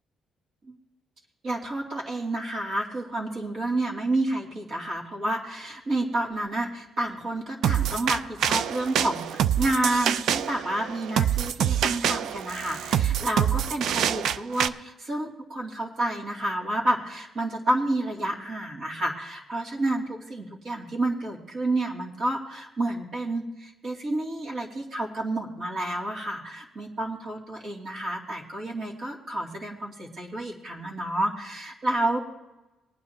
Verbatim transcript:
อย่าโทษตัวเองนะคะ คือความจริงเรื่องเนี้ยไม่มีใครผิดอะค่ะ เพราะว่าในตอนนั้นน่ะ ต่างคนก็ต่างต้องรับผิดชอบเรื่องของงานที่แบบว่ามีหน้าที่ที่ต้องทำกันน่ะค่ะ แล้วก็เป็นโควิดด้วย ซึ่งทุกคนเข้าใจนะคะว่าแบบมันจะต้องมีระยะห่างอะค่ะ เพราะฉะนั้นทุกสิ่งทุกอย่างที่มันเกิดขึ้นเนี่ย มันก็เหมือนเป็น Destiny อะไรที่เขากำหนดมาแล้วอะค่ะ ไม่ต้องโทษตัวเองนะคะ แต่ก็ยังไงก็ขอแสดงความเสียใจด้วยอีกครั้งอะเนาะ แล้ว